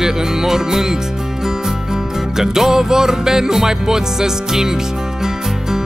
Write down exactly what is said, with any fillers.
în mormânt, că două vorbe nu mai poți să schimbi.